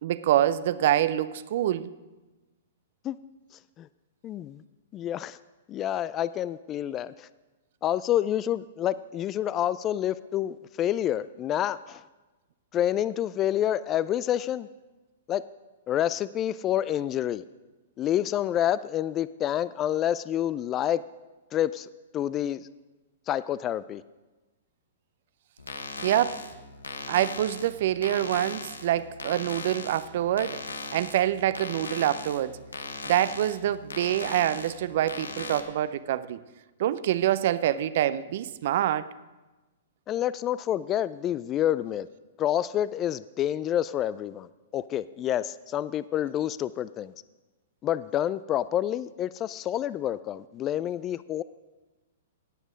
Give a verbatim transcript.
because the guy looks cool. Hmm. Yeah, yeah, I can feel that. Also, you should like you should also live to failure. Nah, training to failure every session. Like recipe for injury. Leave some rep in the tank unless you like trips to the psychotherapy. Yep, I pushed the failure once like a noodle afterward and felt like a noodle afterwards. That was the day I understood why people talk about recovery. Don't kill yourself every time, be smart. And let's not forget the weird myth. CrossFit is dangerous for everyone. Okay, yes, some people do stupid things. But done properly, it's a solid workout. Blaming the whole